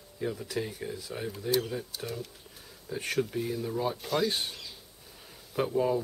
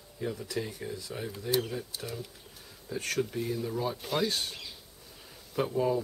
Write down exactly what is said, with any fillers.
The other tanker is over there, but that, um, that should be in the right place. But while